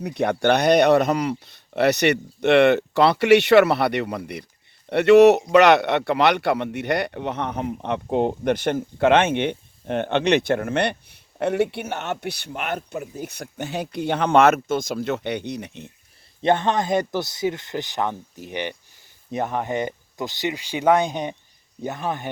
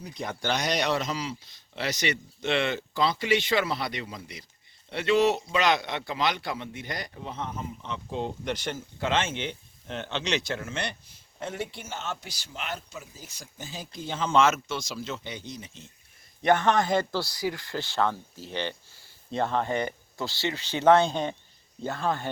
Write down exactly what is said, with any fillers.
आध्यात्मिक यात्रा है और हम ऐसे कांकलेश्वर महादेव मंदिर जो बड़ा कमाल का मंदिर है वहाँ हम आपको दर्शन कराएंगे अगले चरण में। लेकिन आप इस मार्ग पर देख सकते हैं कि यहाँ मार्ग तो समझो है ही नहीं, यहाँ है तो सिर्फ शांति है, यहाँ है तो सिर्फ शिलाएं हैं, यहाँ है